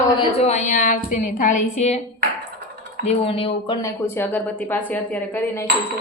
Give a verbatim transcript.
હવે જો અહીંયા આરતીની થાળી છે, દીવો ને એવું કરી નાખ્યું છે, અગરબત્તી પાસે અત્યારે કરી નાખી છે।